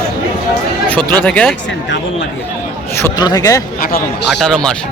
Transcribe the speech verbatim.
সতেরো থেকে সতেরো থেকে আঠারো মাস আঠারো মাস